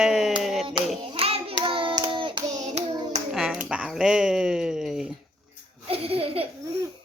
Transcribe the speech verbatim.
birthday Happy birthday to you อ่าเป่าเลย